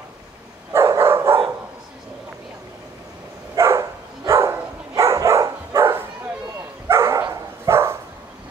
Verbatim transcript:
(no speech)